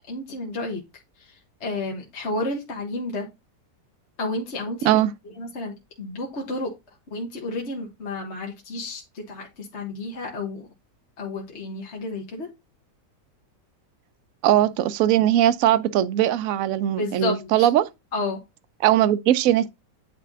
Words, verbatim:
انتي من رأيك آم، حوار التعليم ده، او انتي او انتي في اه الكلية مثلا ادوكوا طرق وانتي اوريدي ما ما عرفتيش تتع... تستعمليها، او او ت- يعني حاجة زي كده؟ اه تقصدي ان هي صعب تطبيقها على الم- بالظبط. الطلبة اه. او ما بتجيبش